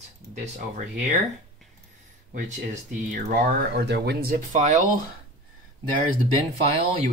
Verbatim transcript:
this over here, which is the R A R or the WinZip file. There's the bin file. You